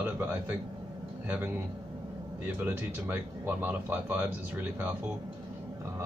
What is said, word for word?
But I think having the ability to make one mana five fives is really powerful. Uh,